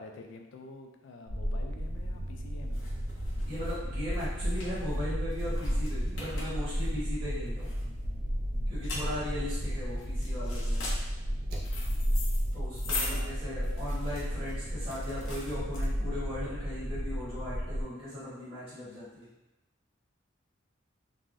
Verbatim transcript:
थे गेम तो mobile game है या पीसी गेम? ये मतलब गेम एक्चुअली है मोबाइल पे भी और पीसी पे भी, बट मैं मोस्टली पीसी पे खेलता हूँ क्योंकि थोड़ा रियलिस्टिक है वो पीसी वाला गेम। तो उसमें मतलब जैसे ऑनलाइन फ्रेंड्स के साथ या कोई भी ओपोनेंट पूरे वर्ल्ड में कहीं पे भी हो जो एक्टिव हो उनके साथ अपनी मैच लग जाती है।